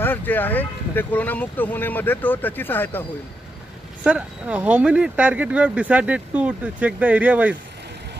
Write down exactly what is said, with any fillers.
जे आहे ते कोरोनामुक्त होण्यामध्ये तो त्याची सहायता होईल. Sir, how many target you have decided to check the area wise?